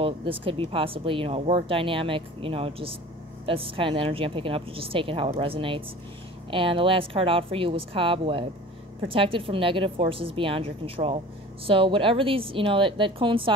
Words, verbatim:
This could be possibly, you know, a work dynamic, you know, just that's kind of the energy I'm picking up. Just take it how it resonates. And the last card out for you was Cobweb, protected from negative forces beyond your control. So whatever these, you know, that, that coincides